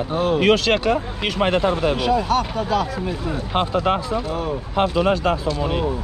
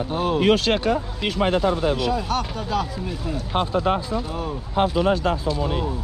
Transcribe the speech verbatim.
Yo'shi aka, ish mayda tarbida bu. Hafta dahsim eting. Hafta dahsim? Hafta do'nash dahsim.